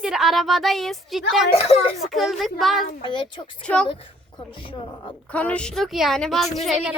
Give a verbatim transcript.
Arabadayız. Cidden sıkıldık. Bazı evet, çok sıkıldık. Çok konuşuyor. Konuştuk yani bazı şeyler.